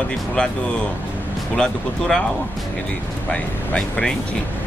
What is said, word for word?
Para o lado, o lado cultural, ele vai, vai em frente.